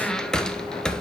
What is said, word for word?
(no speech)